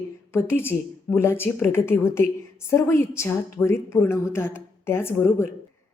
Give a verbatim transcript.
पतीची, मुलाची प्रगती होते. सर्व इच्छा त्वरित पूर्ण होतात. त्याचबरोबर